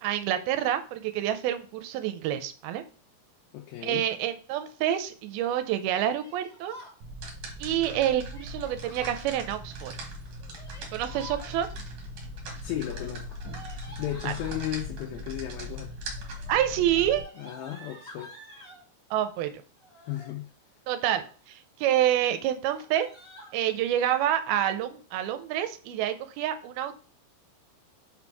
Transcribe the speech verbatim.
a Inglaterra porque quería hacer un curso de inglés, ¿vale? Ok. Eh, entonces yo llegué al aeropuerto y el curso lo que tenía que hacer en Oxford. ¿Conoces Oxford? Sí, lo conozco. De hecho, vale. Estoy en una institución que se llama igual. ¡Ay, sí! Ajá, Oxford. Oh, bueno. Total. Que, que entonces eh, yo llegaba a, Lon a Londres y de ahí cogía un auto